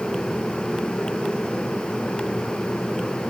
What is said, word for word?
(no speech)